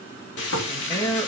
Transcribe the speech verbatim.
There